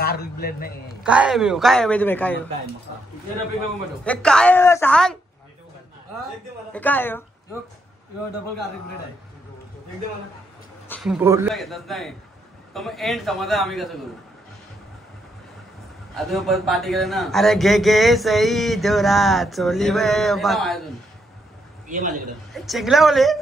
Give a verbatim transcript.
garlic bread na eh. काय आहे काय आहे तुम्ही काय हे काय आहे सांग हे काय आहे यो डबल गार्लिक ब्रेड आहे एकदम बोर्डला घेतलाच नाही तर मग एंड समाधान आम्ही कसं करू आता परत पार्टी केलं ना अरे घे घे सई दोरा चोली वे ये माझ्याकडे चेकला बोले